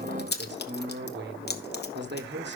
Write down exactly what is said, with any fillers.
It's unaware because they